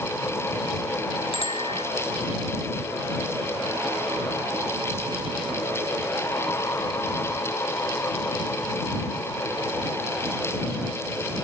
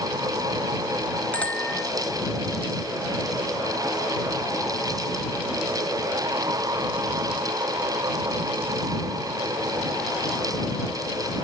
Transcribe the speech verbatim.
(no speech)